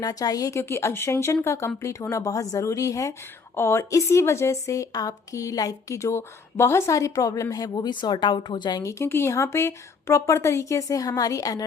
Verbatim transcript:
ना चाहिए, क्योंकि असेंशन का कंप्लीट होना बहुत ज़रूरी है और इसी वजह से आपकी लाइफ की जो बहुत सारी प्रॉब्लम है वो भी सॉर्ट आउट हो जाएंगी, क्योंकि यहाँ पे प्रॉपर तरीके से हमारी एनर्जी